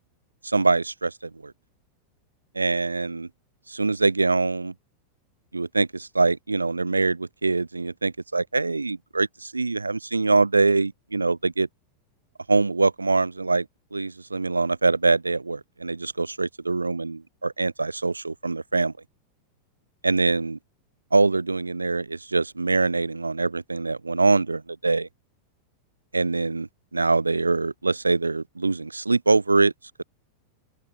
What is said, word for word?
somebody's stressed at work, and as soon as they get home, you would think it's like, you know, and they're married with kids, and you think it's like, "Hey, great to see you. Haven't seen you all day." You know, they get a home with welcome arms and like, "Please just leave me alone. I've had a bad day at work." And they just go straight to the room and are antisocial from their family. And then all they're doing in there is just marinating on everything that went on during the day. And then now they are, let's say they're losing sleep over it